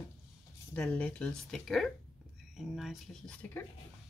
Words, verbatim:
the little sticker, a nice little sticker.